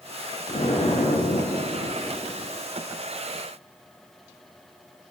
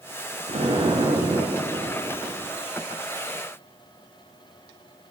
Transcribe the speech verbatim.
(no speech)